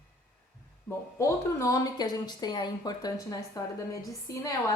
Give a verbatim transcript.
Bom, outro nome que a gente tem aí importante na história da medicina é o